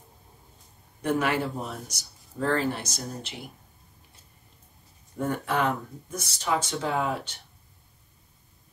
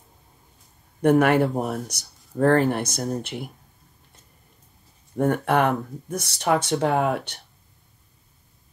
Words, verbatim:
the Knight of Wands. Very nice energy. Then um, this talks about